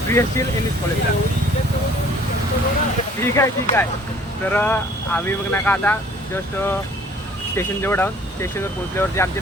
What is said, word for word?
Free असशील N S कॉलेजला. ठीक आहे ठीक आहे. तर आम्ही बघ ना का आता जस्ट स्टेशन जवळ आहोत. स्टेशनवर पोहोचल्यावरती आमचे